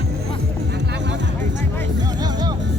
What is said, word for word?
(no speech)